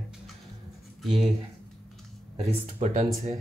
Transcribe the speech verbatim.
ये wrist buttons है।